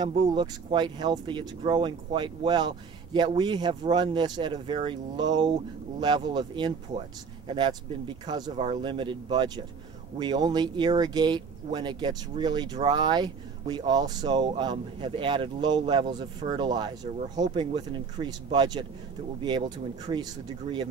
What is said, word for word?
Bamboo looks quite healthy, it's growing quite well, yet we have run this at a very low level of inputs, and that's been because of our limited budget. We only irrigate when it gets really dry. We also um, have added low levels of fertilizer. We're hoping with an increased budget that we'll be able to increase the degree of